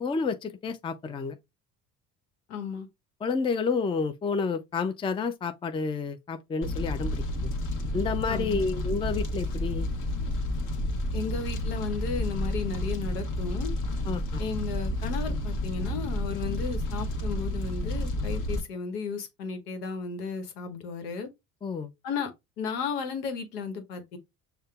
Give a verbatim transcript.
ஃபோன வச்சுக்கிட்டே சாப்பிடுறாங்க. ஆமா. குழந்தைகளும் ஃபோன காமிச்சா தான் சாப்பாடு சாப்பிடுவேன்னு சொல்லி அடம் பிடிக்குது. இந்த மாரி ஆமா. உங்க வீட்ல எப்படி? எங்க வீட்ல வந்து இந்த மாரி நெறைய நடக்கும். ஆஹா. எங்க கணவர் பார்த்தீங்கன்னா, அவர் வந்து சாப்பிடும்போது வந்து கைபேசிய வந்து யூஸ் பண்ணிட்டே தான் வந்து சாப்பிடுவாரு. ஓ! ஆனா, நான் வளர்ந்த வீட்ல வந்து பார்த்தீங்